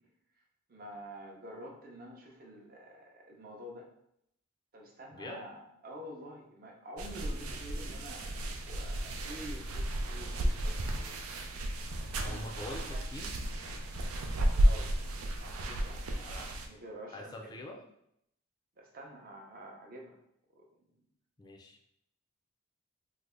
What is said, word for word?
ما جربت ان انا اشوف ال- آه، الموضوع ده. طب استنى. بجد. اه والله ما عمري ما جه في بالي ان انا ايه يخش ايه ما يخشش ايه. هم طوال تحكيم. اه نجيب عايز عشرة تعرف كده. تجيبها؟ لا استنى ه- هجيبها. ماشي.